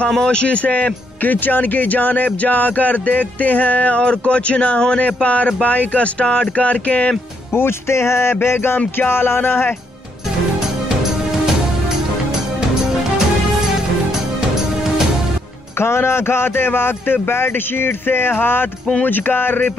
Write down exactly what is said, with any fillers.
खामोशी से किचन की जानिब जाकर देखते हैं और कुछ न होने पर बाइक स्टार्ट करके पूछते हैं बेगम क्या लाना है। खाना खाते वक्त बेड शीट से हाथ पूंछकर